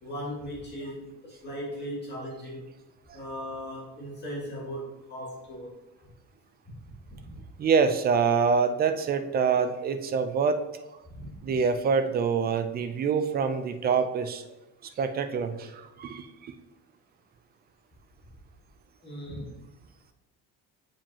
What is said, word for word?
one which is slightly challenging. Uh, insights about half tour. Yes, uh, that's it. Uh, it's uh, worth the effort, though. Uh, the view from the top is spectacular. Mm,